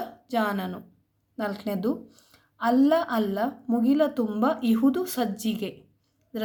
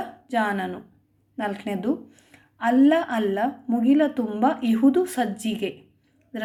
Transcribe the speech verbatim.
ಜಾನನು. ನಾಲ್ಕನೇದು, ಅಲ್ಲ ಅಲ್ಲ ಮುಗಿಲ ತುಂಬ ಇಹುದು ಸಜ್ಜಿಗೆ.